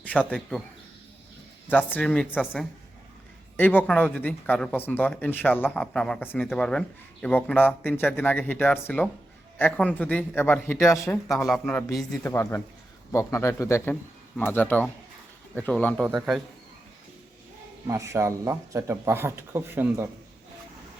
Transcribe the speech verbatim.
সাথে একটু জার্সির মিক্স আছে। এই বকনাটাও যদি কারোর পছন্দ হয় ইনশাআল্লাহ আপনারা আমার কাছে নিতে পারবেন। এই বকনাটা তিন চার দিন আগে হিটে আসছিল, এখন যদি এবার হিটে আসে তাহলে আপনারা বীজ দিতে পারবেন। বকনাটা একটু দেখেন, মাজাটাও একটু ওলানটাও দেখাই, মাশাআল্লাহ চারটা বাহাট খুব সুন্দর।